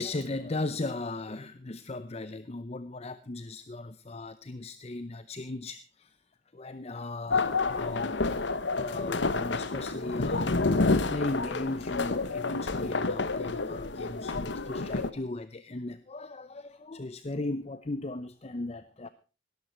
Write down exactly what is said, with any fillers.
Yes, it, it does uh, disrupt, right? Like, no, what what happens is a lot of uh, things they uh, change when, uh, you know, uh, especially uh, playing games. You eventually end up playing a lot of games which distract you at the end. So it's very important to understand that. Uh,